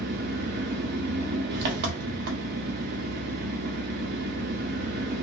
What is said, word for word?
(no speech)